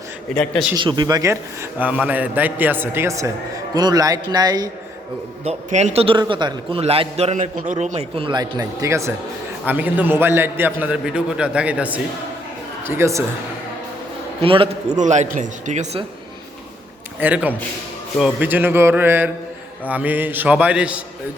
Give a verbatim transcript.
এটা একটা শিশু বিভাগের মানে দায়িত্বে আছে, ঠিক আছে। কোনো লাইট নাই, ফ্যান তো দূরের কথা, কোনো লাইট ধরনের কোনো রুমেই কোনো লাইট নাই, ঠিক আছে। আমি কিন্তু মোবাইল লাইট দিয়ে আপনাদের ভিডিও করে দেখাইতেছি, ঠিক আছে। কোনোটাতে কোনো লাইট নেই, ঠিক আছে, এরকম। তো বিজয়নগরের আমি সবাই